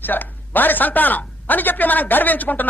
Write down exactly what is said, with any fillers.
వారి సంతానం అని చెప్పి మనం గర్వించుకుంటున్నాం.